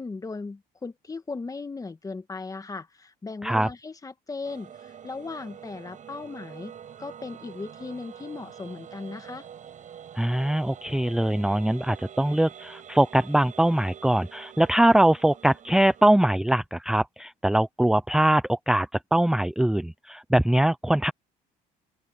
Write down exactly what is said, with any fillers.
อืมโดยคุณที่คุณไม่เหนื่อยเกินไปอะค่ะแบ่งเวลาให้ครับชัดเจนระหว่างแต่ละเป้าหมายก็เป็นอีกวิธีหนึ่งที่เหมาะสมเหมือนกันนะคะ อาโอเคเลยเนาะงั้นอาจจะต้องเลือกโฟกัสบางเป้าหมายก่อนแล้วถ้าเราโฟกัสแค่เป้าหมายหลักอะครับแต่เรากลัวพลาดโอกาสจากเป้าหมายอื่นแบบเนี้ยควรท